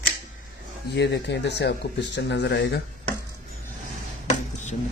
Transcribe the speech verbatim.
ये देखें, इधर से आपको पिस्टन नज़र आएगा। पिस्टन